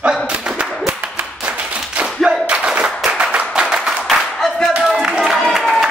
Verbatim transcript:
はい